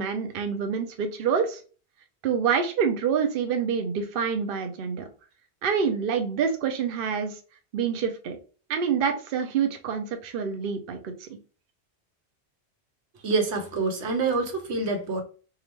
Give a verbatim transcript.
Men and women switch roles? To why should roles even be defined by a gender? I mean, like this question has been shifted. I mean, that's a huge conceptual leap, I could say. Yes, of course. And I also feel that both.